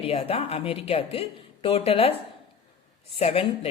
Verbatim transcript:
தான் அமெரிக்காவுக்கு டோட்டலாக செவன்